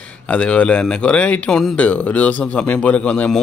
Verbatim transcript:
അതേപോലെ തന്നെ കുറേ ഐറ്റം ഉണ്ട്. ഒരു ദിവസം സമയം പോലൊക്കെ വന്ന്